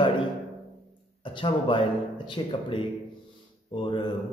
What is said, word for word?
गाड़ी, अच्छा मोबाइल, अच्छे कपड़े और